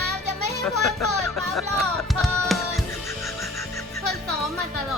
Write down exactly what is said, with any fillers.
ปาล์มจะไม่ให้เพื่อนเปิดปาล์มหลอกเพื่อนเพื่อนซ้อมมาตลอด